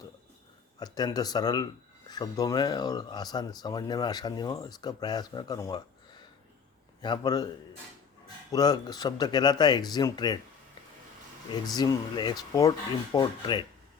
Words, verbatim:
अत्यंत सरल शब्दों में और आसान समझने में आसानी हो, इसका प्रयास मैं करूँगा। यहाँ पर पूरा शब्द कहलाता है Exim trade. Exim export import trade.